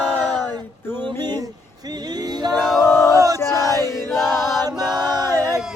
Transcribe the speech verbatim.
তুমি ফিরাও চাইলা না।